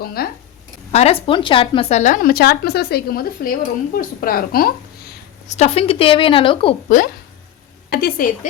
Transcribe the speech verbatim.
அரை spoon chat masala. நம்ம chat masala சேர்க்கும் போது ஃப்ளேவர் ரொம்ப சூப்பராக இருக்கும். ஸ்டஃபிங்க்கு தேவையான அளவுக்கு உப்பு அதையும் சேர்த்து